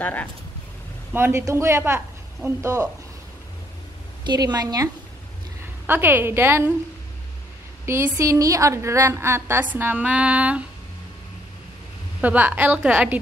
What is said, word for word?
Utara. Mohon ditunggu ya Pak untuk kirimannya. Oke, dan di sini orderan atas nama Bapak Elga Aditya